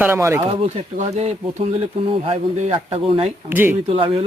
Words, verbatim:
আসসালামু আলাইকুম। বলছি একটা কথা যে প্রথম দিলে কোনো ভাই বোনদের আটটা গরু নাই, আমি তো লাভ